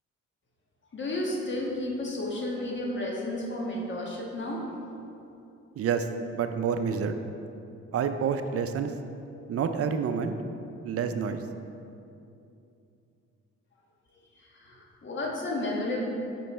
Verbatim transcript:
Do you still keep a social media presence for mentorship now? Yes, but more measured. I post lessons, not every moment, less noise. What's a memorable